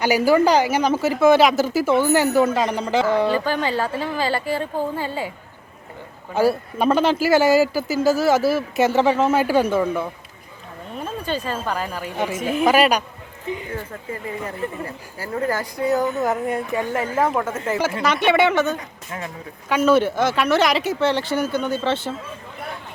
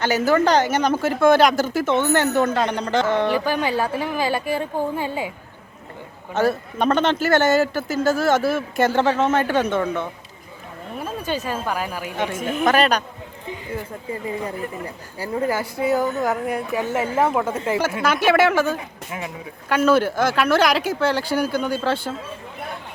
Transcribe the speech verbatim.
അല്ല എന്തുകൊണ്ടാണ് ഇങ്ങനെ നമുക്കൊരിപ്പോൾ ഒരു അതിർത്തി തോന്നുന്നത് എന്തുകൊണ്ടാണ്? നമ്മുടെ ഇപ്പം എല്ലാത്തിനും വില കയറി പോകുന്നതല്ലേ. അത് നമ്മുടെ നാട്ടിൽ വിലകയറ്റത്തിൻ്റെത് അത് കേന്ദ്രഭരണവുമായിട്ട് ബന്ധമുണ്ടോ? അങ്ങനെയൊന്നും ചോദിച്ചാൽ പറയാൻ അറിയില്ല. പറയടാ. സത്യമായിട്ട് എനിക്ക് അറിയത്തില്ല. എന്നോട് രാഷ്ട്രീയം എന്ന് പറഞ്ഞാൽ എല്ലാം എല്ലാം പൊട്ടത്തിട്ടായി. നാട്ടിൽ എവിടെയുള്ളത്? കണ്ണൂർ. കണ്ണൂർ കണ്ണൂർ ആരൊക്കെ ഇപ്പോൾ ഇലക്ഷന് നിൽക്കുന്നത് ഇപ്രാവശ്യം?